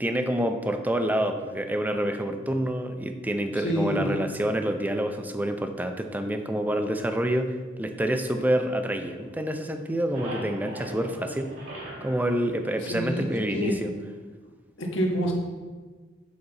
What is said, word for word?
tiene como por todos lados, porque es un R P G por turno y tiene incluso como las Sí, relaciones, los diálogos son súper importantes también como para el desarrollo. La historia es súper atrayente en ese sentido, como que te engancha súper fácil, como el, especialmente el, sí, el es inicio. que, es que como